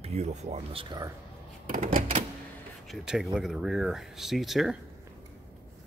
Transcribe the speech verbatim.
beautiful on this car. Should take a look at the rear seats here.